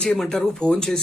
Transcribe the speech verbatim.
చేయమంటారు ఫోన్ చేసి